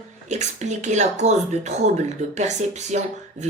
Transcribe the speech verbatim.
expliquer la cause de troubles de perception visuelle.